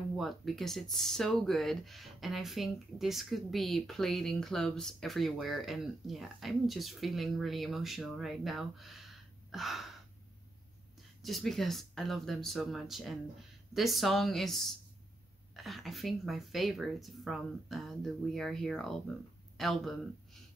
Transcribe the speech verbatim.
what, because it's so good, and I think this could be played in clubs everywhere. And yeah, I'm just feeling really emotional right now, just because I love them so much. And this song is, I think, my favorite from uh, the We Are Here album album